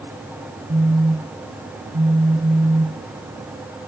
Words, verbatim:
(no speech)